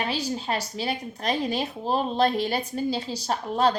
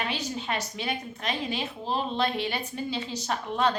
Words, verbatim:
غيجي نحاس ملي كنتغيني والله الا تمني ان شاء الله